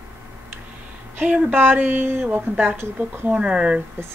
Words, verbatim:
Hey everybody, welcome back to the Book Corner. This